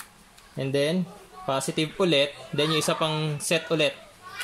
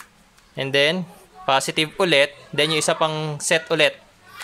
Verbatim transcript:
And then, positive ulit. Then, yung isa pang set ulit.